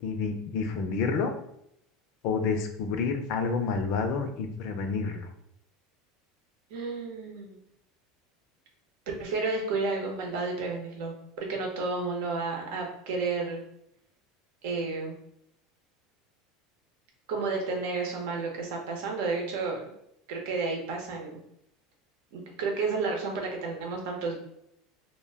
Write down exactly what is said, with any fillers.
y di- difundirlo o descubrir algo malvado y prevenirlo. Mm, Prefiero descubrir algo malvado y prevenirlo, porque no todo el mundo va a querer eh, como detener eso malo que está pasando. De hecho, creo que de ahí pasan, creo que esa es la razón por la que tenemos tantos